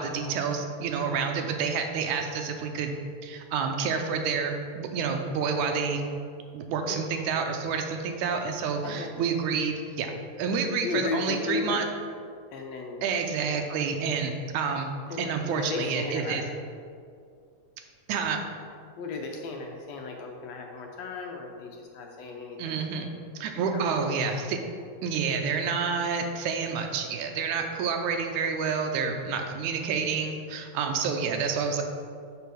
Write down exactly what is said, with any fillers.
the details, you know, around it, but they had they asked us if we could um, care for their, you know, boy while they work some things out or sort some things out, and so we agreed, yeah, and we agreed for the only three months. And then exactly, and um, and unfortunately, it, it is. Huh? What are they saying? Are they saying like, oh, can I have more time, or are they just not saying anything? Mm-hmm. Oh yeah, yeah, they're not saying much. Yeah, they're not cooperating very well. They're not communicating. Um, so yeah, that's why I was like,